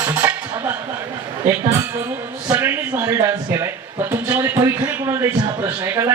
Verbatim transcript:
एक काम करू, सगळ्यांनीच भारी डान्स केलाय, पण तुमच्यामध्ये पैठणी कोणाला द्यायचा हा प्रश्न आहे.